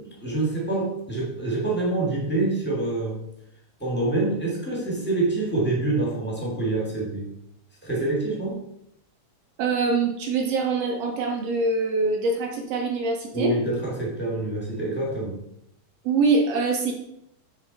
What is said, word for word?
Je ne sais pas, j'ai j'ai pas vraiment d'idée sur, heu, ton domaine. Est-ce que c'est sélectif au début de l'information qu'il y a accéder? C'est très sélectif, non? Hem, tu veux dire en en termes de d'être accepté à l'université? Oui, d'être accepté à l'université, exactement. Oui, heu, c'est